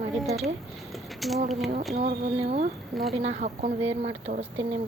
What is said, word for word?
ಮಾಡಿದ್ದಾರೆ. ನೋಡಿ ನೀವು ನೋಡ್ಬೋದು ನೀವು ನೋಡಿ ನಾ ಹಾಕ್ಕೊಂಡು ವೇರ್ ಮಾಡಿ ತೋರಿಸ್ತೀನಿ ನಿಮ್ಗೆ.